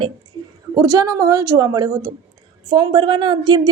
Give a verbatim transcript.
ઉર્જાનો માહોલ જોવા મળ્યો હતો. ફોર્મ ભરવાના અંતિમ